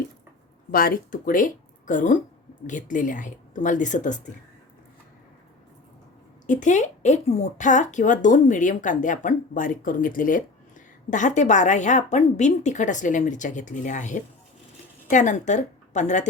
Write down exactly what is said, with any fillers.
बारीक तुकडे करून घेतलेले आहेत, तुम्हाला दिसत असतील. इथे एक मोठा किंवा दोन मीडियम कांदे आपण बारीक करून घेतलेले आहेत. दहा ते बारा ह्या आपण बिन तिखट असलेल्या मिरच्या घेतलेल्या आहेत. त्यानंतर पंधरा ते